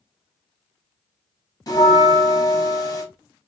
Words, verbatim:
(no speech)